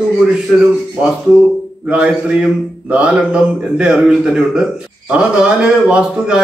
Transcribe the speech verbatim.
പുരുഷനും വാസ്തു ഗായത്രിയും നാലെണ്ണം എന്റെ അറിവിൽ തന്നെയുണ്ട്. ആ നാല് വാസ്തു